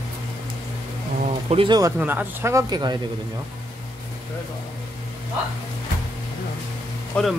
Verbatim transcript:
어, 보리새우 같은 거는 아주 차갑게 가야 되거든요. 그래서 어? 얼음